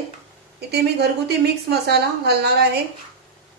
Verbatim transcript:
इथे मी घरगुती मिक्स मसाला घालणार आहे।